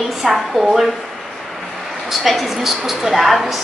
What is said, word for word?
a cor, os petzinhos costurados.